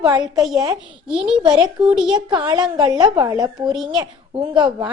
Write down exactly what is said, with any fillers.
வாழ்க்கைய இனி வரக்கூடிய காலங்கள்ல வாழ போறீங்க. உங்க